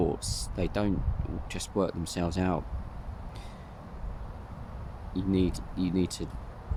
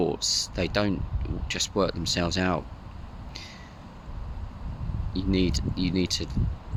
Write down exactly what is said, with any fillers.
They don't just work themselves out. You need you need to